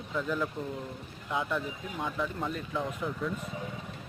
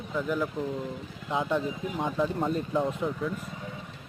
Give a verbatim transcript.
ప్రజలకు టాటా చెప్పి మాట్లాడి మళ్ళీ ఇట్లా వస్తుంది ఫ్రెండ్స్.